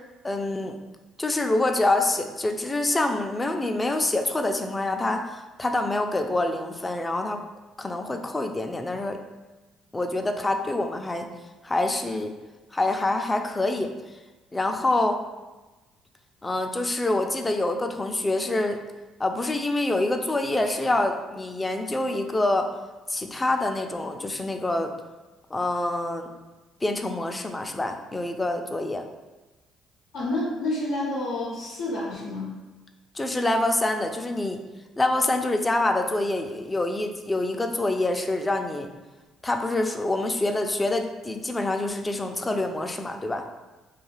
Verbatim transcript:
嗯，就是如果只要写就只是项目没有你没有写错的情况下，他他倒没有给过零分，然后他可能会扣一点点，但是我觉得他对我们还还是还还还可以。然后嗯、呃就是我记得有一个同学是呃不是因为有一个作业是要你研究一个其他的那种就是那个嗯、呃编程模式嘛是吧？有一个作业。哦，那那是 level 四的是吗？就是 level 三的，就是你 level 三就是 Java 的作业，有一有一个作业是让你，它不是说我们学的学的基基本上就是这种策略模式嘛，对吧？